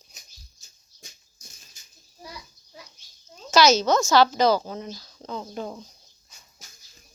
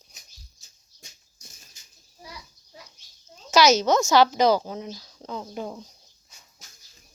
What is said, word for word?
ไก่บ่ซับดอกมันออกดอก